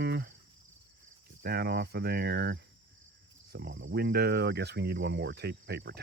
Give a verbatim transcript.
Get that off of there. Some on the window. I guess we need one more tape paper towel.